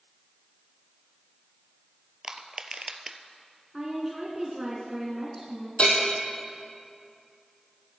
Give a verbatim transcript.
I enjoy piece rice very much, and